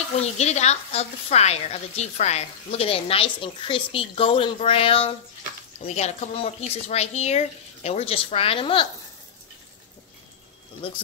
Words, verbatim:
When you get it out of the fryer, of the deep fryer, look at that, nice and crispy golden brown. And we got a couple more pieces right here, and we're just frying them up. It looks